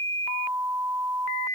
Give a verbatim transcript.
(no speech)